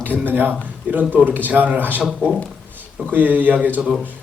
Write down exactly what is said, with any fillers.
겠느냐 이런 또 이렇게 제안을 하셨고 그 이야기에 저도